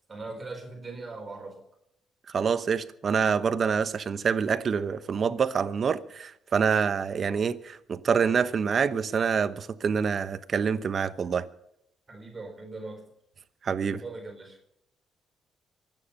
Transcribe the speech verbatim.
انا لو كده اشوف الدنيا واعرفك. خلاص قشطة. انا برضه انا بس عشان سايب الاكل في المطبخ على النار، فانا يعني ايه مضطر ان اقفل معاك، بس انا اتبسطت ان انا اتكلمت معاك والله. حبيبي يا ابو حميد، انا اكتر. حبيبي. تليفونك يا باشا.